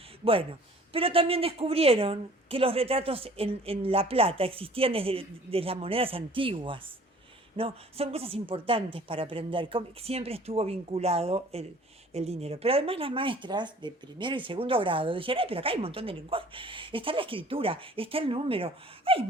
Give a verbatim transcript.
Bueno, pero también descubrieron que los retratos en, en la plata existían desde, desde las monedas antiguas, ¿no? Son cosas importantes para aprender. Siempre estuvo vinculado el, el dinero. Pero además las maestras de primero y segundo grado decían, ay, pero acá hay un montón de lenguaje. Está la escritura, está el número. Hay